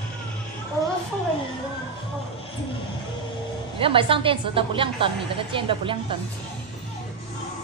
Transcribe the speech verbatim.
我放个你的，放你要买上电池的不亮灯，你这个键都不亮灯。